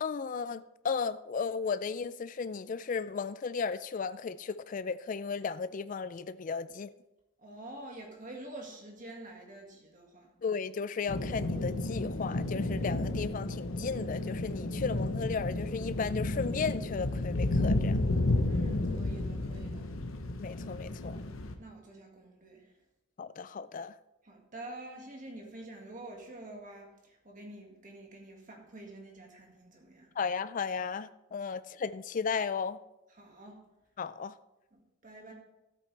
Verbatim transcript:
呃呃呃，我的意思是你就是蒙特利尔去完可以去魁北克，因为两个地方离得比较近。哦，也可以，如果时间来得及的话。对，就是要看你的计划，就是两个地方挺近的，就是你去了蒙特利尔，就是一般就顺便去了魁北克这样。嗯，可以的，可以的。没错，没错。那我做下攻略。好的，好的。好的，谢谢你分享。如果我去了的话，我给你给你给你反馈一下那家餐厅怎么样？好呀，好呀，嗯，很期待哦。好，好。拜拜。